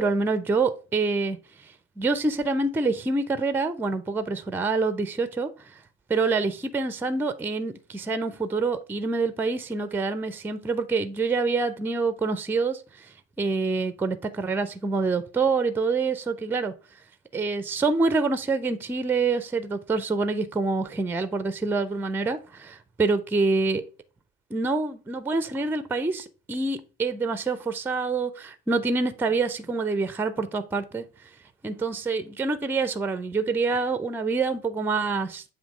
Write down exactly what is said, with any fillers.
pero al menos yo, eh, yo sinceramente elegí mi carrera, bueno, un poco apresurada a los dieciocho, pero la elegí pensando en quizá en un futuro irme del país, sino quedarme siempre, porque yo ya había tenido conocidos eh, con estas carreras así como de doctor y todo eso, que claro, eh, son muy reconocidos aquí en Chile. Ser doctor supone que es como genial, por decirlo de alguna manera, pero que no, no pueden salir del país y es demasiado forzado, no tienen esta vida así como de viajar por todas partes. Entonces yo no quería eso para mí, yo quería una vida un poco más